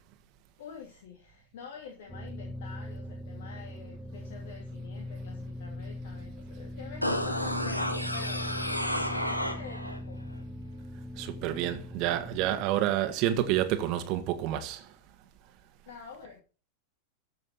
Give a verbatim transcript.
Uy, sí. No, y el tema de inventarios, el tema de fechas de vencimiento, de clasificar medicamentos. Es que me Súper bien. Ya, ya, ahora siento que ya te conozco un poco más.